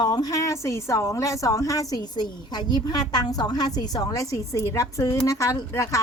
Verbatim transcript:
สองห้าสี่สองและสองห้าสี่สี่ค่ะยี่สิบห้าตังค์สองห้าสี่สองและสี่สี่รับซื้อนะคะราคา